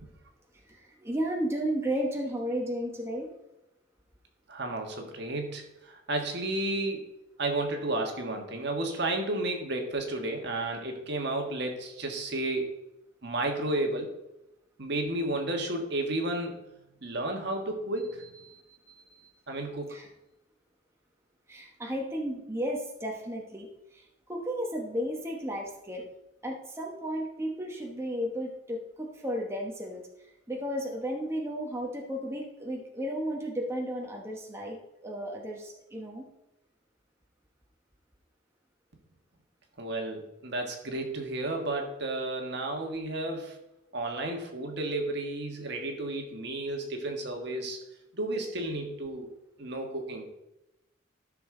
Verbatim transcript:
Yeah, I'm doing great. And how are you doing today? I'm also great. Actually, I wanted to ask you one thing. I was trying to make breakfast today and it came out, let's just say, microwavable. Made me wonder, should everyone learn how to quick? I mean, cook. I think yes, definitely. Cooking is a basic life skill. At some point, people should be able to cook for themselves because when we know how to cook, we, we, we don't want to depend on others like uh, others, you know. Well, that's great to hear. But uh, now we have online food deliveries, ready to eat meals, tiffin service. Do we still need to know cooking?